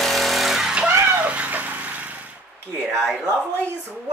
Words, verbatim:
G'day lovelies,